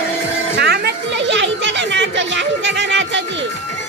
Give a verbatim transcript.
हाँ मतलब यही जगह नाचो, यही जगह नाचो जी।